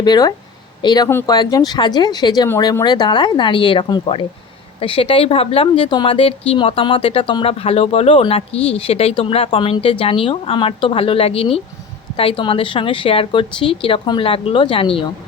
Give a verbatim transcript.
বেরোয়, এইরকম কয়েকজন সাজে, সেজে মোড়ে মোড়ে দাঁড়ায়, দাঁড়িয়ে এরকম করে। তা সেটাই ভাবলাম যে তোমাদের কি মতামত, এটা তোমরা ভালো বলো না কি, সেটাই তোমরা কমেন্টে জানিও। আমার তো ভালো লাগেনি, তাই তোমাদের সঙ্গে শেয়ার করছি, কীরকম লাগলো জানিও।